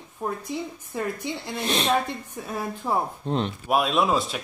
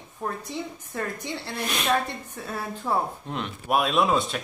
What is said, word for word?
fourteen, thirteen, and I started uh, twelve. Hmm. While Ilona was checking